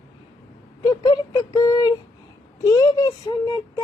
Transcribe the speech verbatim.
টুকুর টুকুর, কে রে সোনাটা?